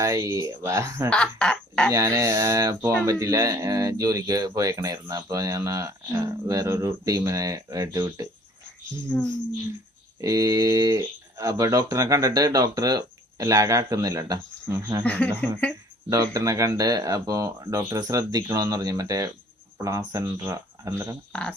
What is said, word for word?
ഞാന് പോകാൻ പറ്റില്ല, ജോലിക്ക് പോയേക്കണായിരുന്നു. അപ്പൊ ഞാൻ വേറൊരു ടീമിനെ ആയിട്ട് വിട്ട് ഈ അപ്പൊ ഡോക്ടറിനെ കണ്ടിട്ട് ഡോക്ടർ ലാഗാക്കുന്നില്ല കേട്ടോ. ഡോക്ടറിനെ കണ്ട് അപ്പൊ ഡോക്ടർ ശ്രദ്ധിക്കണോന്ന് പറഞ്ഞു. മറ്റേ പ്ലാസെൻട്ര എന്താണ്